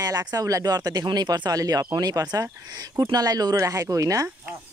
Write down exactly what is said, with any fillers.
लाग्छ उसलाई डर त देखाउनै पर्छ अलिअलि हप्काउनै पर्छ कुट्नलाई लौरो राखेको होइन